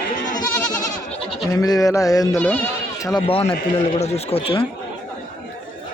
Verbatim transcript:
ఎనిమిది వేల ఐదు వందలు చాలా బాగున్నాయి పిల్లలు కూడా చూసుకోవచ్చు.